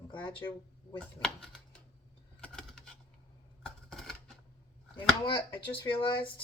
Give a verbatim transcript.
I'm glad you're with me. You know what? I just realized